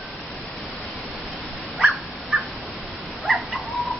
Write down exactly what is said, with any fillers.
(no speech)